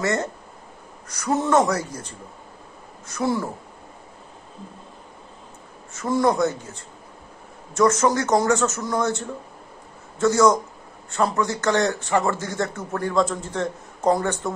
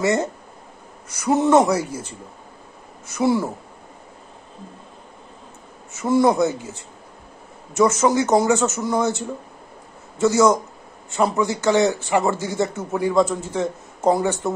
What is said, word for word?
মেয়ে শূন্য হয়ে গিয়েছিল, শূন্য শূন্য হয়ে গিয়েছিল। জোটসঙ্গী কংগ্রেসও শূন্য হয়েছিল, যদিও সাম্প্রতিককালে সাগরদিঘিতে একটু উপনির্বাচন জিতে কংগ্রেস তো